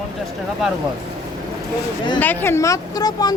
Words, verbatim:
পঞ্চাশ টাকা পার গজ। দেখেন মাত্র